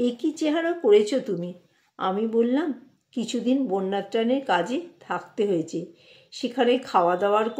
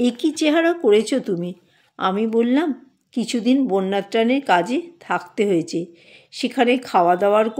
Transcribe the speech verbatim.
একই চেহারা করেছো তুমি। আমি বললাম, কিছুদিন বন্যার ত্রাণের কাজে থাকতে হয়েছে, সেখানে খাওয়া দাওয়ার